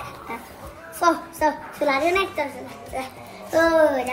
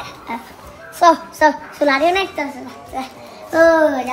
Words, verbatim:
Så, så, så lär jag nästa. Så,